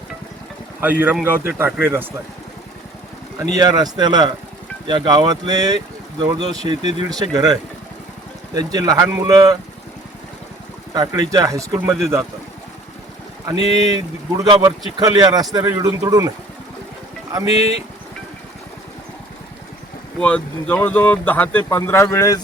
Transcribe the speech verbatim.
हा विरमगाव ते टाकळे रस्ता आहे आणि या रस्त्याला या गावातले जवळजवळ शे ते दीडशे घरं आहे. त्यांचे लहान मुलं टाकळीच्या हायस्कूलमध्ये जातात आणि गुडगाभर चिखल या रस्त्याने इडून तुडून आम्ही व जवळजवळ दहा ते पंधरा वेळेस